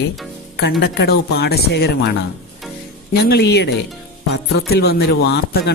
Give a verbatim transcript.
കണ്ടക്കടവ് പാടശേഖരമാണ്. ഞങ്ങൾ ഈയിടെ പത്രത്തിൽ വന്നൊരു വാർത്ത